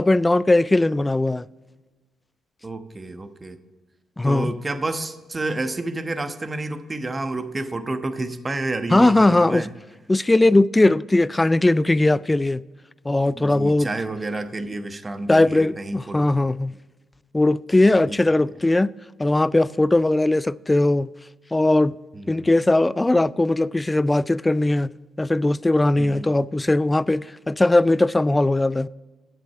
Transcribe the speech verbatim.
Up and down का एक ही लेन बना हुआ है। Okay okay. हाँ तो क्या बस ऐसी भी जगह रास्ते में नहीं रुकती जहां हम रुक के फोटो वोटो खींच पाए, यार हाँ ये हाँ बना हाँ, हुआ उस है? उसके लिए रुकती है, रुकती है, खाने के लिए रुकेगी आपके लिए, और थोड़ा जी, बहुत चाय वगैरह के लिए, विश्राम के चाय लिए ब्रेक। कहीं हाँ फोटो। हाँ हाँ, वो रुकती है, अच्छी जगह ठीक है। रुकती है। और वहाँ पे आप फोटो वगैरह ले सकते हो। और इन हम्म। केस अगर आपको मतलब किसी से बातचीत करनी है या फिर दोस्ती बढ़ानी है, तो हम्म। आप उसे वहाँ पे अच्छा खासा मीटअप सा माहौल हो जाता है।